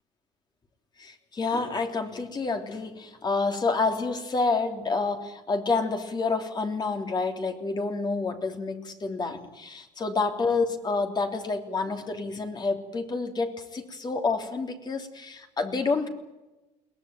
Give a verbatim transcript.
Yeah, I completely agree. Uh, so, as you said, uh, again, the fear of unknown, right? Like we don't know what is mixed in that. So that is uh, that is like one of the reason uh, people get sick so often because uh, they don't